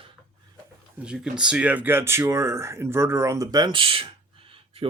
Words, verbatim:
As you can see, I've got your inverter on the bench. If you'll